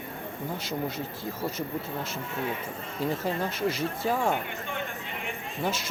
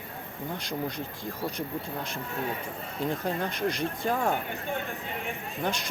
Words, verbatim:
в нашому житті хоче бути нашим приятелем. І нехай наше життя, наш